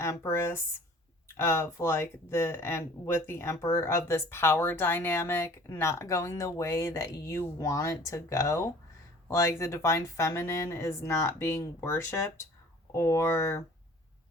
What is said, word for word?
empress of like the, and with the emperor, of this power dynamic not going the way that you want it to go. Like the divine feminine is not being worshipped, or